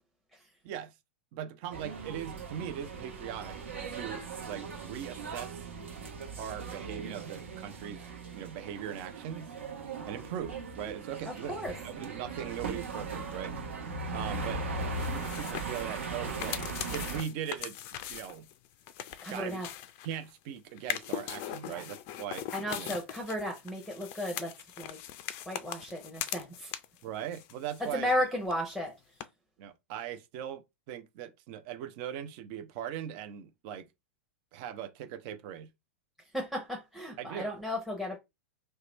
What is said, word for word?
Yes, but the problem, like, it is, to me, it is patriotic to, like, reassess our behavior of the country's, you know, behavior and actions and improve, right? It's okay. Of course. Listen, nothing, nobody's perfect, right? Um, but people feel like, oh, well, if we did it, it's, you know, cover it up. Can't speak against our actions, right? That's why. And also cover it up, make it look good. Let's like whitewash it in a sense. Right. Well, that's. Let's why American wash it. No, I still think that Edward Snowden should be pardoned and like have a ticker tape parade. I, do. I don't know if he'll get a